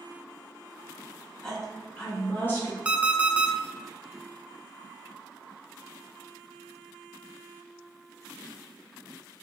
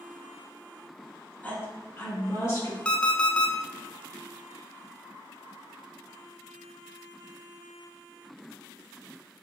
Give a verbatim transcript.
But I must record.